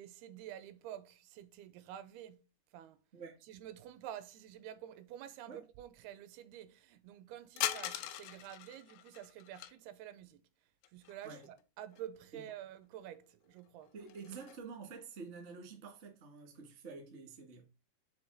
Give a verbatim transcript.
Les C D à l'époque, c'était gravé. Enfin, Ouais. si je me trompe pas, si j'ai bien compris. Pour moi, c'est un peu Ouais. plus concret, le C D. Donc, quand il passe, c'est gravé, du coup, ça se répercute, ça fait la musique. Jusque-là, je suis Ouais. à peu près euh, correcte, je crois. Et exactement, en fait, c'est une analogie parfaite, hein, ce que tu fais avec les C D.